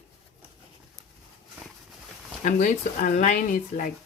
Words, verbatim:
I'm going to align it like